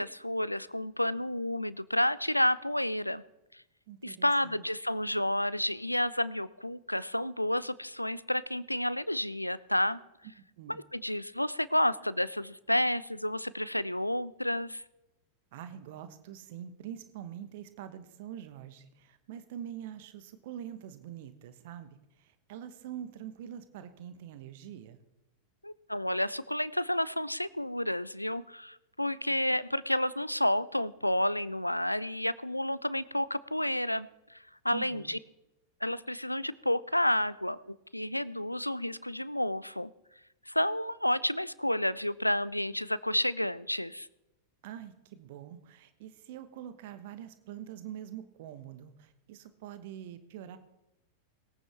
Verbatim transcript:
as folhas com um pano úmido para tirar a poeira. Espada de São Jorge e asa milcuca são boas opções para quem tem alergia, tá? Uhum. Mas me diz, você gosta dessas espécies ou você prefere outras? Ai, gosto sim, principalmente a espada de São Jorge, mas também acho suculentas bonitas, sabe? Elas são tranquilas para quem tem alergia? Não, olha, as suculentas elas são seguras, viu? Porque, porque elas não soltam o pólen no ar e acumulam também pouca poeira. Além Uhum. disso, elas precisam de pouca água, o que reduz o risco de mofo. São uma ótima escolha, viu, para ambientes aconchegantes. Ai, que bom! E se eu colocar várias plantas no mesmo cômodo, isso pode piorar?